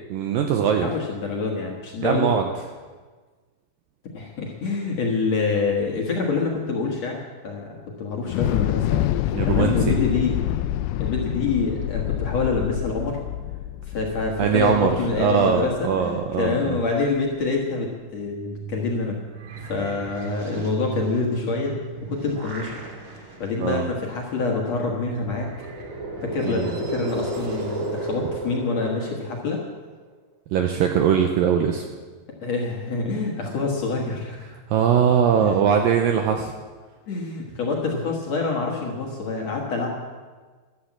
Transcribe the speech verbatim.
من وانت لا صغير؟ مش الدرجات دي يعني، مش يا عم الدرجات دي. اقعد. ال- الفكره كلها إن انا كنت بقول شعر، فكنت معروف شويه في المدرسه. وكمان البنت الرومانسي. دي البنت دي انا كنت بحاول البسها القمر. ف- ف- يعني يا فكانت عمر، اختي من ايام اه المدرسه. اه تمام. اه. وبعدين البنت لقيتها بت- بتكلمني انا، فالموضوع كان ويرد شويه وكنت مطنشه. بعدين بقى انا اه في الحفله بتهرب منها معاك. فاكر فاكر ان اصلا اتخبطت في مين وانا ماشي في الحفله. لا مش فاكر، قول لي كده اول اسم. اخوها الصغير. اه وبعدين ايه اللي حصل؟ خبطت في اخوها الصغير وانا ما اعرفش ان اخوها الصغير، قعدت العب.